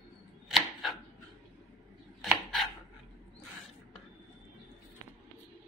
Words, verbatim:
(no speech)